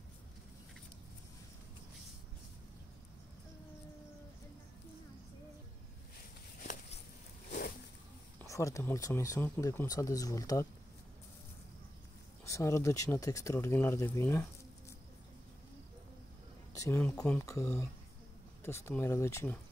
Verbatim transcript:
Foarte mulțumit sunt de cum s-a dezvoltat. S-a înrădăcinat extraordinar de bine, ținând cont că trebuie să mai rădăcină.